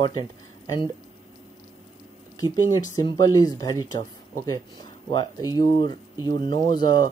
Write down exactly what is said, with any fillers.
important, and keeping it simple is very tough. Okay, you you know the